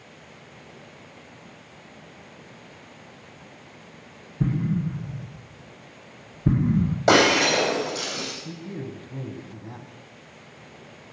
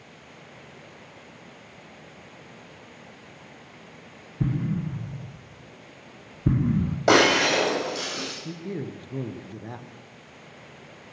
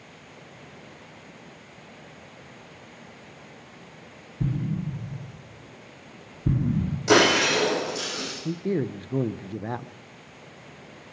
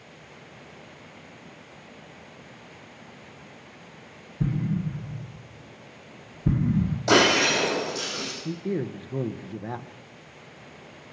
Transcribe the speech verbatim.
He is going to give out.